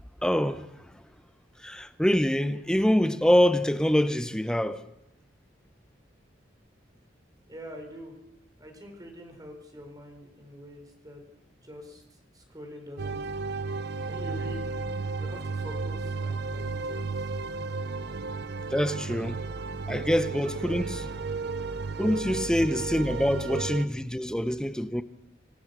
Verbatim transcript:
Oh, really? Even with all the technologies we have? Yeah, I do. I think reading helps your mind in ways that just scrolling doesn't. When you read, you have to focus and imagine things. That's true. I guess, but couldn't couldn't you say the same about watching videos or listening to books?